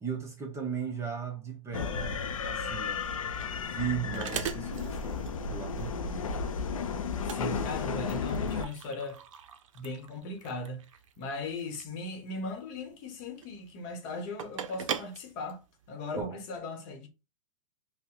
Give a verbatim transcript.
e outras que eu também já de perto, assim, vi de algumas pessoas. Sim, cara, é realmente uma história bem complicada. Mas me, me manda o link, sim, que, que mais tarde eu, eu posso participar. Agora eu vou precisar dar uma saída.